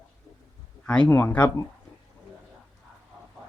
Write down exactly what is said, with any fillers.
หายห่วงครับ